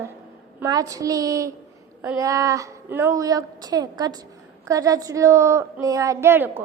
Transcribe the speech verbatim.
માછલી અને આ નવું એક છે કરચલો ને આ દેડકો.